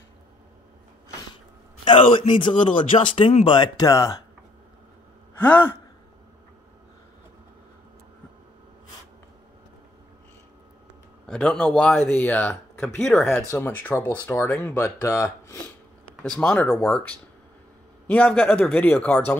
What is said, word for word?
Oh, it needs a little adjusting, but, uh, huh? I don't know why the uh, computer had so much trouble starting, but uh, this monitor works. You know, I've got other video cards I